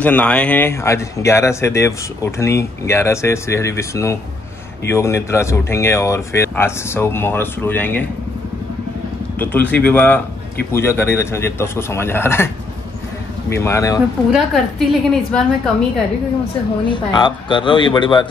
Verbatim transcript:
से नहाए हैं। आज ग्यारह से देव उठनी, ग्यारह से श्री हरि विष्णु योग निद्रा से उठेंगे और फिर आज से सब मुहूर्त शुरू हो जाएंगे। तो तुलसी विवाह की पूजा कर ही रचना जितना उसको समझ आ रहा है। बीमार है मैं पूरा करती, लेकिन इस बार मैं कम ही कर रही हूँ क्योंकि मुझसे हो नहीं पाया। आप कर रहे हो, ये बड़ी बात